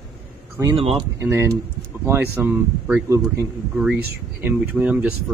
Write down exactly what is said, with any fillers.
clean them up, and then apply some brake lubricant grease in between them just for